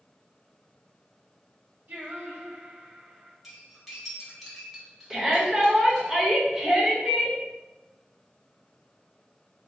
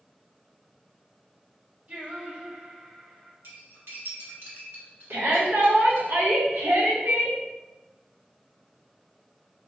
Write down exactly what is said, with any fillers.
ten dollars? Are you kidding me?